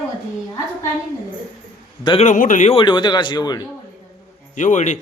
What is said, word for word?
दगड मोठं एवढे होते का अशी एवढी एवढी